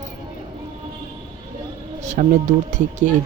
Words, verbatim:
সামনে দূর থেকে